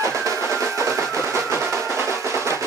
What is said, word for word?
(no speech)